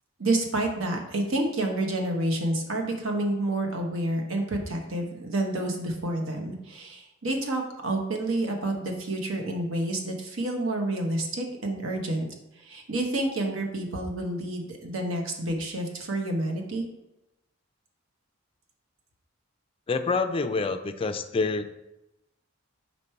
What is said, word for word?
Despite that, I think younger generations are becoming more aware and protective than those before them. They talk openly about the future in ways that feel more realistic and urgent. Do you think younger people will lead the next big shift for humanity? They probably will because they're